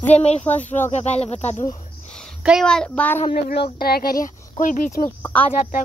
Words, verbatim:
ये मेरी first vlog है, पहले बता दूं। कई बार बार हमने व्लॉग ट्राई करी है, कोई बीच में आ जाता है,